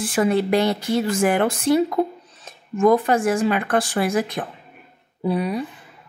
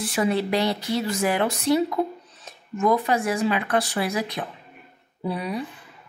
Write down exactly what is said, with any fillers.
Posicionei bem aqui do zero ao cinco. Vou fazer as marcações aqui, ó. Um,